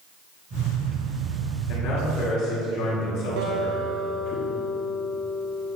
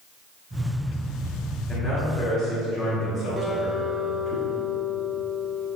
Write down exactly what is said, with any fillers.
And now the Pharisees joined themselves to her.